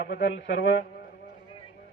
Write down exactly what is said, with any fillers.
त्याबद्दल सर्व